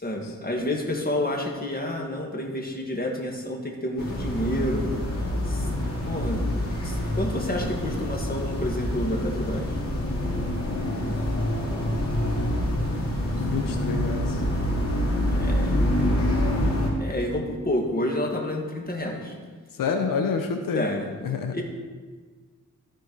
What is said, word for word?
Tá, às vezes o pessoal acha que, ah, não, para investir direto em ação tem que ter muito dinheiro. Porra, quanto você acha que custa uma ação, por exemplo, da Petrobras? vinte e três reais. É, errou por pouco. Hoje ela tá valendo trinta reais. Sério? Olha, eu chutei. É. E